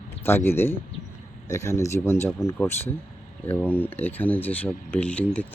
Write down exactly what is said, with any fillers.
তাগিদে এখানে জীবনযাপন করছে এবং এখানে যেসব বিল্ডিং দেখতে